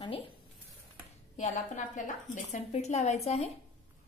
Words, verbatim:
आणि याला पण आपल्याला बेसन पीठ लावायचं आहे।